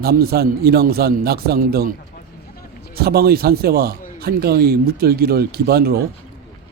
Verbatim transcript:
남산, 인왕산, 낙상 등 사방의 산세와 한강의 물줄기를 기반으로